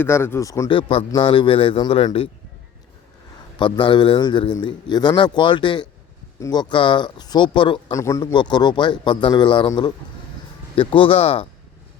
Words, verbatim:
ధర చూసుకుంటే పద్నాలుగు వేల ఐదు వందలు అండి, పద్నాలుగు వేల ఐదు వందలు జరిగింది. ఏదన్నా క్వాలిటీ ఇంకొక సూపర్ అనుకుంటే ఇంకొక రూపాయి పద్నాలుగు వేల ఆరు వందలు. ఎక్కువగా